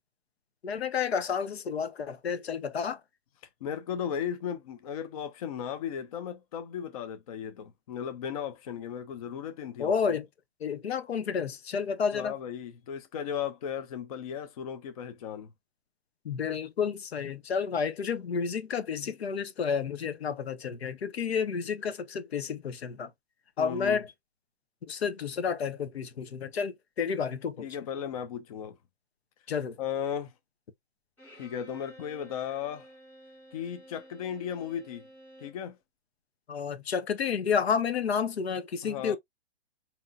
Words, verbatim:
मैंने कहा एक आसान से शुरुआत करते हैं, चल बता। मेरे को तो भाई इसमें अगर तू ऑप्शन ना भी देता मैं तब भी बता देता, ये तो मतलब बिना ऑप्शन के, मेरे को जरूरत ही नहीं थी ओ ऑप्शन। इत, इतना कॉन्फिडेंस, चल बता जरा। हाँ भाई, तो इसका जवाब तो यार सिंपल ही है, सुरों की पहचान। बिल्कुल सही। चल भाई, तुझे म्यूजिक का बेसिक नॉलेज तो है, मुझे इतना पता चल गया क्योंकि ये म्यूजिक का सबसे बेसिक क्वेश्चन था। अब मैं हम्म। उससे दूसरा टाइप का क्विज पूछूंगा। चल तेरी बारी, तू ठीक है, पूछ। पहले मैं पूछूंगा। जरूर। अ, ठीक है, तो मेरे को ये बता कि चक दे इंडिया मूवी थी, ठीक है। अ, चक दे इंडिया, हाँ मैंने नाम सुना है किसी के। हाँ,